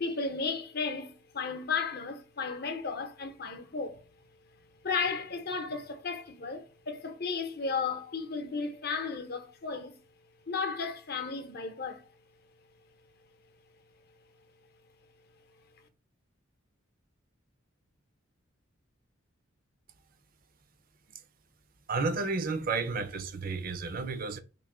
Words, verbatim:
People make friends, find partners, find mentors, and find hope. Pride is not just a festival, it's a place where people build families of choice, not just families by birth. Another reason pride matters today is, you know, because